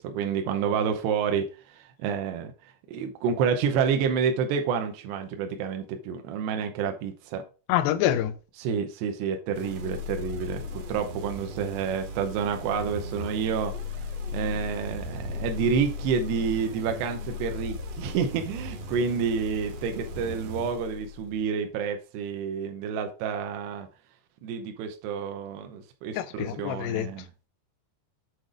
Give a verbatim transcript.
quindi quando vado fuori, eh, con quella cifra lì che mi hai detto te, qua non ci mangi praticamente più, ormai neanche la pizza. Ah, davvero? Sì, sì, sì, è terribile, è terribile. Purtroppo quando sei sta zona qua dove sono io eh, è di ricchi e di, di vacanze per ricchi, quindi te che stai nel luogo devi subire i prezzi dell'alta di, di questo Caspita, non l'avrei detto. espressione.